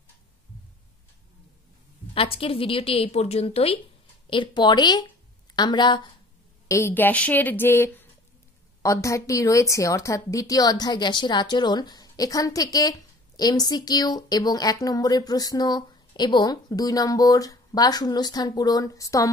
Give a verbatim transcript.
আজকের ভিডিওটি এই পর্যন্তই। এরপরে আমরা এই গ্যাসের যে অধ্যায়টি রয়েছে অর্থাৎ দ্বিতীয় অধ্যায় গ্যাসের আচরণ, এখান থেকে এমসিকিউ এবং এক নম্বরের প্রশ্ন এবং দুই নম্বর বা শূন্যস্থান পূরণ, স্তম্ভ